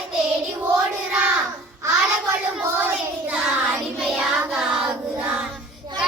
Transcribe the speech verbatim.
தேடி ஓடுறான், ஆள கொள்ளும் போதே அடிமையாக ஆகுறான்.